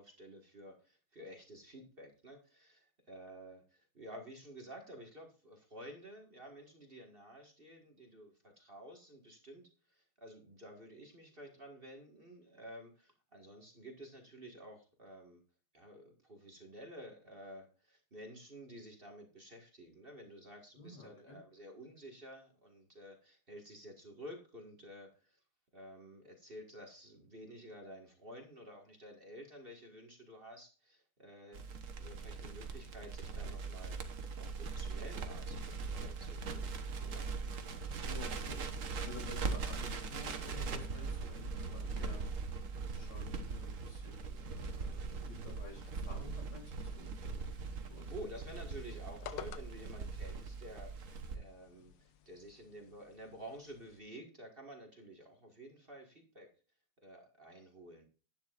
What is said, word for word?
Stelle für für echtes Feedback, ne? Äh, ja, wie ich schon gesagt habe, ich glaube, F Freunde, ja, Menschen, die dir nahestehen, denen du vertraust, sind bestimmt also, da würde ich mich vielleicht dran wenden. Ähm, ansonsten gibt es natürlich auch, ähm, ja, professionelle, äh, Menschen, die sich damit beschäftigen, ne? Wenn du sagst, du bist Ah, dann, okay. ähm, sehr unsicher und, äh, hältst dich sehr zurück und, äh ähm, erzählst das weniger deinen Freunden oder auch nicht deinen Eltern, welche Wünsche du hast, äh, wäre vielleicht 'ne Möglichkeit, sich da noch mal auch professionellen Rat, äh, zu holen. Ja, also das war eigentlich ein Freund von jemandem, der schon 'n bisschen, äh, in dem Bereich Erfahrung hat, Oh, das wäre natürlich auch toll, wenn du jemanden kennst, der ähm, der sich in dem Be in der Branche bewegt. Da kann man natürlich auch auf jeden Fall Feedback, äh, einholen.